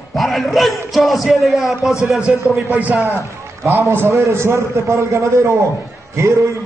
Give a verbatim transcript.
Para el Rancho La Ciénega, pásele al centro mi paisa. Vamos a ver, suerte para el ganadero. Quiero